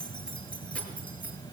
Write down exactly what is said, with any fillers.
(no speech)